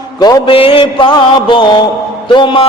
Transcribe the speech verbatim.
কবে পাবো তোমার